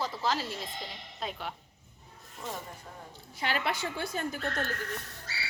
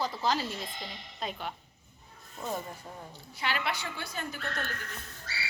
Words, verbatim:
কত কন নিবেশ কেনে তাই ক সাড়ে পাঁচশো কইছি আনতে কত দিবি